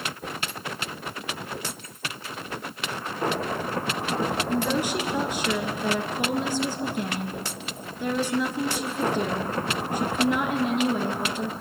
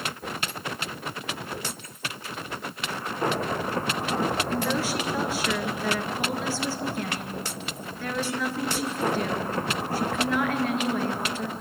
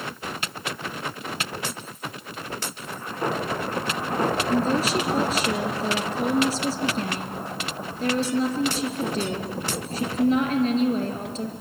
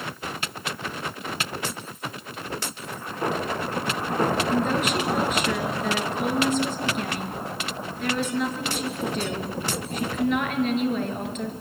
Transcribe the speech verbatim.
And though she felt sure that a coldness was beginning, there was nothing she could do. She could not in any way alter